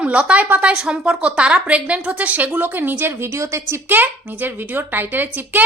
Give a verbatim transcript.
লতায় পাতায় সম্পর্ক, তারা প্রেগনেন্ট হচ্ছে, সেগুলোকে নিজের ভিডিওতে চিপকে, নিজের ভিডিওর টাইটেলে চিপকে